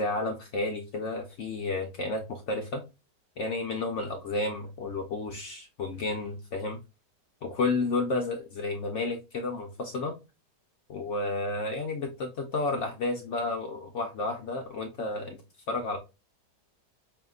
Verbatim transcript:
عالم خيالي كده فيه كائنات مختلفة، يعني منهم الأقزام والوحوش والجن، فاهم؟ وكل دول بقى ز- زي ممالك كده منفصلة، ويعني بتتطور الأحداث بقى واحدة واحدة، وأنت أنت بتتفرج على